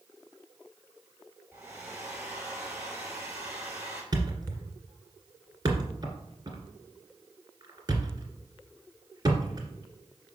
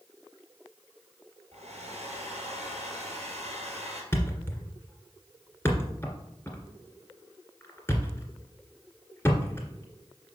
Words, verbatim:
(no speech)